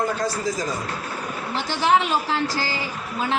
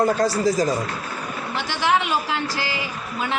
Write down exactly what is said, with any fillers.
काय संदेश देणार? मतदार लोकांचे मना